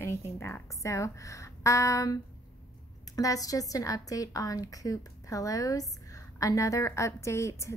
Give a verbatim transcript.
anything back. So um, that's just an update on Coop pillows. Another update